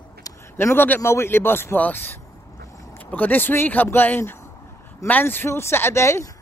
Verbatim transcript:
Let me go get my weekly bus pass. Because this week I'm going Mansfield Saturday,